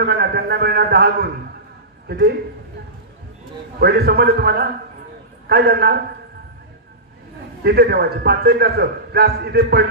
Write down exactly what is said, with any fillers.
त्यांना मिळणार दहा गुण. किती पहिले समजलं तुम्हाला? काय करणार? इथे ठेवायचे पाचही क्लास क्लास इथे पडले.